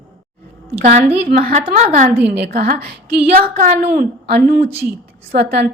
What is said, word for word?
गांधी महात्मा गांधी ने कहा कि यह कानून अनुचित, स्वतंत्र